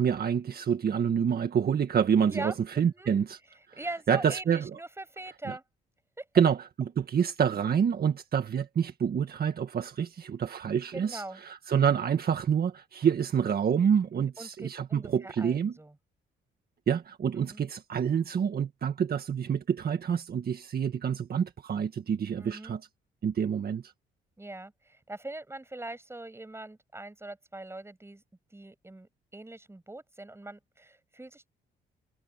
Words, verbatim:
Mir eigentlich so die anonyme Alkoholiker, wie man sie Ja, aus'm Film mhm. kennt. Ja, so Ja, das ähnlich, wäre nur für ja. Väter. Genau, du du gehst da rein und da wird nicht beurteilt, ob was richtig oder falsch ist, Genau. sondern einfach nur: „Hier ist 'n Raum und Uns ich geht's habe 'n ungefähr allen Problem.“ so. Ja, und uns Mhm. geht's allen so und danke, dass du dich mitgeteilt hast und ich sehe die ganze Bandbreite, die dich erwischt Mhm. hat in dem Moment. Ja, da findet man vielleicht so jemand, eins oder zwei Leute, die's die im ähnlichen Boot sind und man fühlt sich